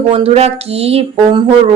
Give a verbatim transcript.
বন্ধুরা কি ব্রহ্ম